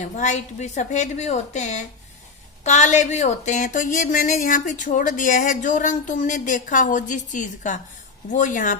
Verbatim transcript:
White भी, सफेद भी होते हैं, काले भी होते हैं। तो ये मैंने यहाँ पे छोड़ दिया है, जो रंग तुमने देखा हो जिस चीज का वो यहाँ